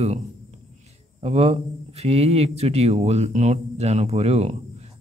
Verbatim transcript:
अब फेरि एकचोटि होल नोट जानु पर्यो।